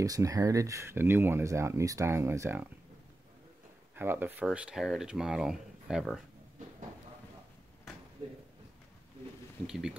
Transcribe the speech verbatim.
Davidson Heritage, the new one is out, new styling is out. How about the first Heritage model ever? I think you'd be